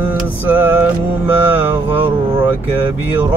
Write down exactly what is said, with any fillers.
ما غرك بربك